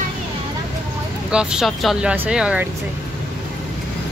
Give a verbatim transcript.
गफ सफ चलिरहेछ है अगाडि चाहिँ।